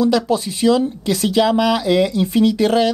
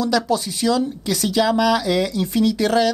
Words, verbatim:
segunda exposición que se llama eh, Infinity Red,